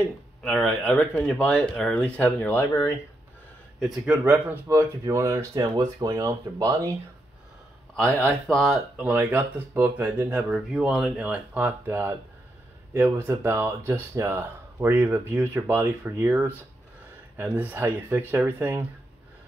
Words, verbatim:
All right, I recommend you buy it, or at least have it in your library. It's a good reference book if you want to understand what's going on with your body. I, I thought when I got this book, I didn't have a review on it, and I thought that it was about just uh, where you've abused your body for years, and this is how you fix everything.